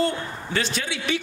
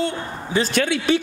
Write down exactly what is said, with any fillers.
This cherry pick